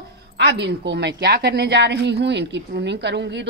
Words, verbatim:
अब इनको मैं क्या करने जा रही हूँ, इनकी प्रूनिंग करूंगी।